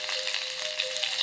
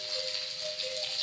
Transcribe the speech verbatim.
(no speech)